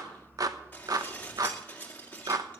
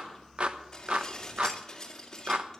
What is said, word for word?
(no speech)